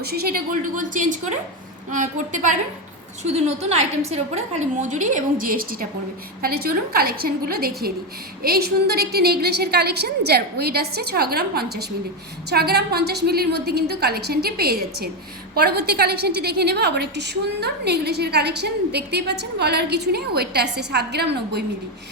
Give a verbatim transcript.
অবশ্যই সেটা গোল টু গোল চেঞ্জ করে করতে পারবেন। শুধু নতুন আইটেমসের ওপরে খালি মজুরি এবং জিএসটিটা পড়বে। তাহলে চলুন কালেকশানগুলো দেখিয়ে দিই। এই সুন্দর একটি নেকলেসের কালেকশান, যার ওয়েট আসছে ছ গ্রাম পঞ্চাশ মিলি। ছ গ্রাম পঞ্চাশ মিলির মধ্যে কিন্তু কালেকশানটি পেয়ে যাচ্ছেন। পরবর্তী কালেকশানটি দেখে নেব। আবার একটি সুন্দর নেকলেসের কালেকশান, দেখতেই পাচ্ছেন, বলার কিছু নেই। ওয়েটটা আসছে সাত গ্রাম নব্বই মিলি।